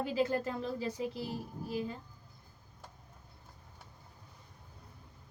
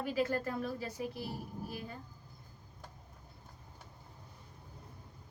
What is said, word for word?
अभी देख लेते हैं हम लोग, जैसे कि ये है